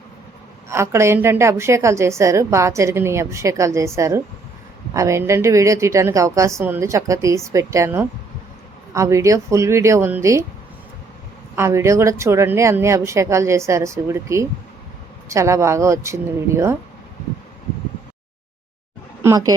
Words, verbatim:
అక్కడ ఏంటంటే అభిషేకాలు చేశారు, బాగా జరిగినాయి అభిషేకాలు చేశారు. అవి ఏంటంటే వీడియో తీయడానికి అవకాశం ఉంది, చక్కగా తీసి పెట్టాను. ఆ వీడియో ఫుల్ వీడియో ఉంది, ఆ వీడియో కూడా చూడండి. అన్ని అభిషేకాలు చేశారు శివుడికి, చాలా బాగా వచ్చింది వీడియో. మాకే